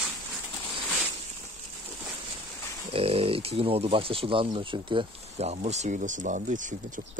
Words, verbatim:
Ee, iki gün oldu bahçe sulanmıyor çünkü yağmur suyuyla sulandığı için de çok